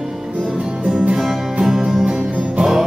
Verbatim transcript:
(no speech)